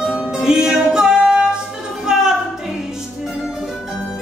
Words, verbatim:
E eu